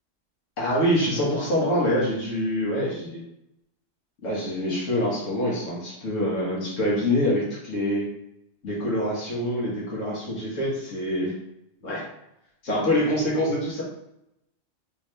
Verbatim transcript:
Ah oui, je suis cent pour cent brun, mais là, j'ai dû... Ouais, j'ai... Là, j'ai mes cheveux, là, en ce moment, ils sont un petit peu, euh, un petit peu abîmés avec toutes les, les colorations, les décolorations que j'ai faites. C'est... Ouais, c'est un peu les conséquences de tout ça.